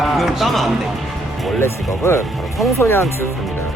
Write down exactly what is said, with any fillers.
이건 따면 안 돼. 원래 직업은 바로 청소년 주부입니다.